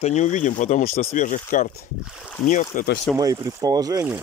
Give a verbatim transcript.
не увидим, потому что свежих карт нет. Это все мои предположения.